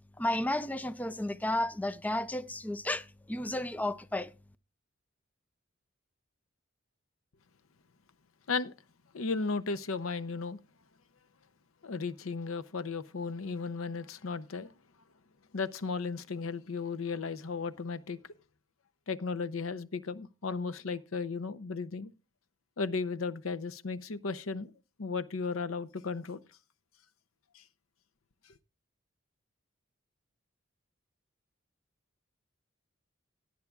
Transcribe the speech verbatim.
My imagination fills in the gaps that gadgets use, usually occupy. And you'll notice your mind, you know, reaching uh, for your phone even when it's not there. That small instinct help you realize how automatic technology has become, almost like uh, you know breathing. A day without gadgets makes you question what you are allowed to control.